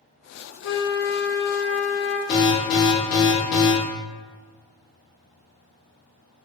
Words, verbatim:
(no speech)